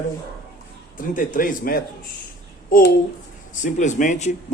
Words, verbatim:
trinta e três metros, ou simplesmente